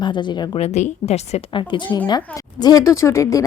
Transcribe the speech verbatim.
ভাজা জিরা গুঁড়া দিই, দ্যাটস ইট, আর কিছুই না। যেহেতু ছুটির দিন